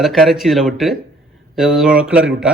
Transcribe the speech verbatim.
அதை கரைச்சி இதில் விட்டு கிளறி விட்டா